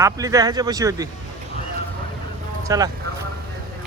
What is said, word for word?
आपली त्या ह्याच्या पशी होती. चला